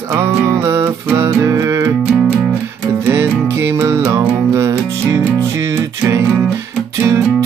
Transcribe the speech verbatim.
all aflutter. Then came along a choo-choo train. Toot